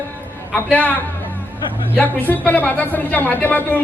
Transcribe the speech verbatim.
आपल्या या कृषी उत्पन्न बाजार समितीच्या माध्यमातून